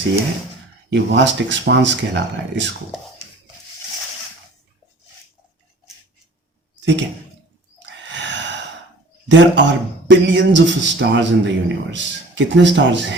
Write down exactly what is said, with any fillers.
ये ये vast expanse कहला रहा है इसको, ठीक है। There are billions of stars in the universe. कितने स्टार्स हैं?